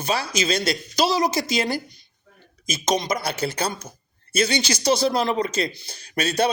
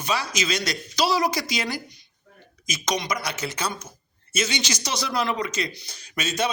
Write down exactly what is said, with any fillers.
va y vende todo lo que tiene y compra aquel campo. Y es bien chistoso, hermano, porque meditaba